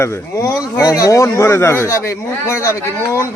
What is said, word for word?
মন ভরে যাবে, মন ভরে যাবে, মুখ ভরে যাবে কি মন